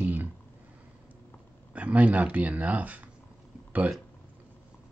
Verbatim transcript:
That might not be enough, but